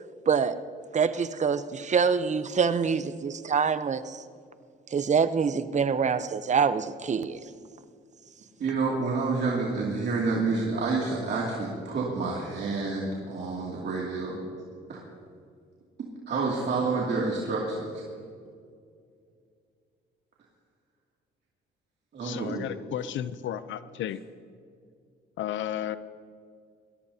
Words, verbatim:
But that just goes to show you some music is timeless. Because that music been around since I was a kid. You know, when I was younger and hearing that music, I used to actually put my hand on the radio. I was following their instructions. So I got a question for Octave. Uh,